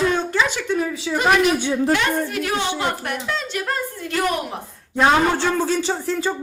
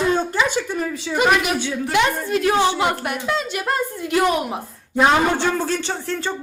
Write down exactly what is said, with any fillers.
Yok, gerçekten öyle bir şey yok anneciğim. Bensiz video olmaz ben. Bence bensiz video olmaz. Yağmurcuğum bugün çok, seni çok